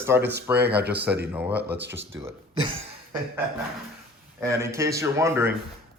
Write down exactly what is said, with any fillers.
started spraying, I just said, you know what, let's just do it. And in case you're wondering,